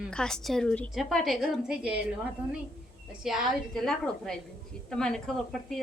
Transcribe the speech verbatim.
ખાસ જરૂરી. ઝપાટે ગરમ થઈ જાય એટલે વાંધો નહીં. પછી આવી રીતે લાકડો ભરાઈ દે. તમારે ખબર પડતી